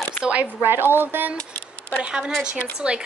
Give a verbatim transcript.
So I've read all of them, but I haven't had a chance to like